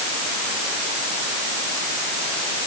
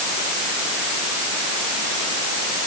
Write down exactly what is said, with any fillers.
(no speech)